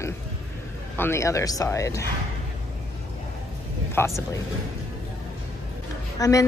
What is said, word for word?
on the other side, possibly. I'm in